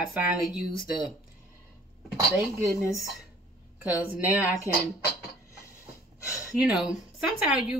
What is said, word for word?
I finally used the, thank goodness, because now I can, you know, sometimes you